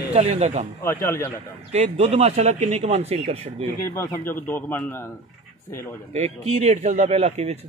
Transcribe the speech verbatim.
ਚੱਲ ਜਾਂਦਾ ਕੰਮ ਆ ਚੱਲ ਜਾਂਦਾ ਕੰਮ ਤੇ ਦੁੱਧ ਮਾਸ਼ਾਅੱਲਾ ਕਿੰਨੇ ਕੁ ਮਨ ਸੇਲ ਕਰ ਛੱਡਦੇ ਹੋ? ਤਕਰੀਬਨ ਸਮਝੋ ਕਿ ਦੋ ਕੁ ਮਨ ਸੇਲ ਹੋ ਜਾਂਦਾ। ਤੇ ਕੀ ਰੇਟ ਚੱਲਦਾ ਪਿਆ ਇਲਾਕੇ ਵਿੱਚ?